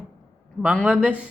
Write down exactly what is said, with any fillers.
Bangladesh